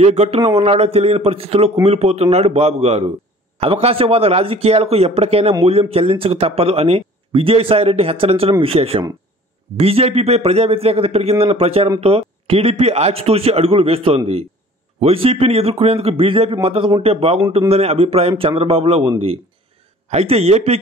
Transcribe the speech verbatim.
ఏ గట్టున ఉన్నాడో తెలియని పరిస్థితుల్లో కుమిలిపోతున్నాడు బాబు గారు. అవకాశవాద రాజకీయాలకు ఎప్పటికైనా మూల్యం చెల్లించక తప్పదు అని విజయసాయిరెడ్డి హెచ్చరించడం విశేషం. బీజేపీపై ప్రజా వ్యతిరేకత పెరిగిందన్న ప్రచారంతో టీడీపీ ఆచితూచి అడుగులు వేస్తోంది. వైసీపీని ఎదుర్కొనేందుకు బీజేపీ మద్దతు ఉంటే బాగుంటుందనే అభిప్రాయం చంద్రబాబులో ఉంది. అయితే ఏపీ